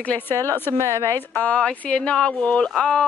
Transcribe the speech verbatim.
Little, lots of mermaids. Oh, I see a narwhal. Oh.